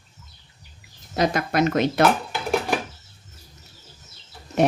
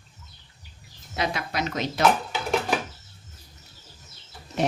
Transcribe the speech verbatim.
Tatakpan ko ito.